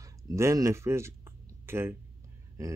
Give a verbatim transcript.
Then the fish, okay, and